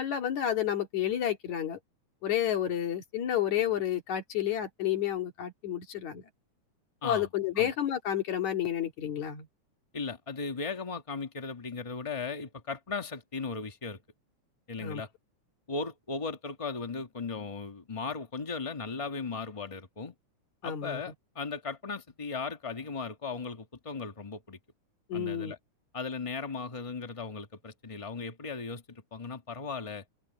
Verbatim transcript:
எல்லாம் வந்து அத நமக்கு எளிதாக்கிறாங்க. ஒரே ஒரு சின்ன ஒரே ஒரு காட்சியிலேயே அத்தனையுமே அவங்க காட்டி முடிச்சுடுறாங்க. ஓ! ஆ, அது கொஞ்சம் ஆமா. வேகமா காமிக்கிற மாரி நீங்க நினைக்கிறீங்களா? இல்ல. அது வேகமா காமிக்கிறது அப்படிங்கிறத விட, இப்ப கற்பனா சக்தின்னு ஒரு விஷயம் இருக்கு. ஆமா. இல்லைங்களா? ஒரு ஒவ்வொருத்தருக்கும் அது வந்து கொஞ்சம் மாறு கொஞ்சம் இல்ல நல்லாவே மாறுபாடு இருக்கும். அப்ப ஆமாங்க. அந்த கற்பனா சக்தி யாருக்கு அதிகமா இருக்கோ, அவங்களுக்கு புத்தகங்கள் ரொம்ப பிடிக்கும். அந்த ம். இதுல. அதுல நேரம் ஆகுதுங்கிறது அவங்களுக்கு பிரச்சனை இல்ல. அவங்க எப்படி அத யோசிச்சுட்டு இருப்பாங்கன்னா, பரவால்ல.